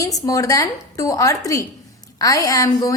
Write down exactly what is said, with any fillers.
means more than two or three. I am going